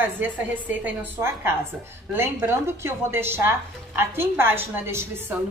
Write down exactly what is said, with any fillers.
fazer essa receita aí na sua casa. Lembrando que eu vou deixar aqui embaixo na descrição